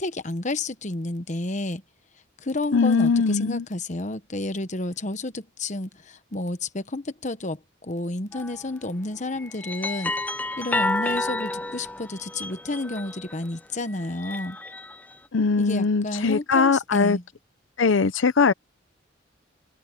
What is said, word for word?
선택이 안 갈 수도 있는데 그런 건 어떻게 음. 생각하세요? 그러니까 예를 들어 저소득층 뭐 집에 컴퓨터도 없고 인터넷 선도 없는 사람들은 이런 온라인 수업을 듣고 싶어도 듣지 못하는 경우들이 많이 있잖아요. 이게 음 약간 제가 형평성 알 예. 네 제가 알